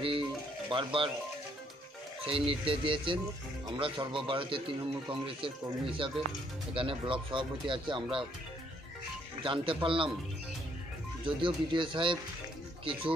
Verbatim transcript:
বারবার সেই নির্দেশ দিয়েছেন। আমরা সর্বভারতীয় তৃণমূল কংগ্রেসের কর্মী হিসাবে এখানে ব্লক সভাপতি আছে। আমরা জানতে পারলাম যদিও বিডিও সাহেব কিছু